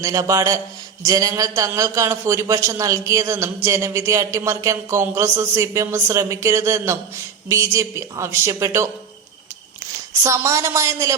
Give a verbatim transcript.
നിലപാട്. ജനങ്ങൾ തങ്ങൾക്കാണ് ഭൂരിപക്ഷം നൽകിയതെന്നും ജനവിധി അട്ടിമറിക്കാൻ കോൺഗ്രസും സി പി എമ്മും ശ്രമിക്കരുതെന്നും ബി ജെ പി ആവശ്യപ്പെട്ടു. സമാനമായ നില